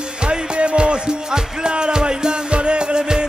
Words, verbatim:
Ahí vemos a Clara bailando alegremente.